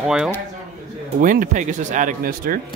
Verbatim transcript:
oil, wind Pegasus Attic Nister,